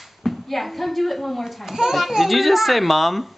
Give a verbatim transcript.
Yeah, come do it one more time. Did you just say mom?